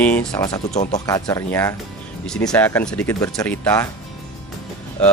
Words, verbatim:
Ini salah satu contoh kacernya. Di sini saya akan sedikit bercerita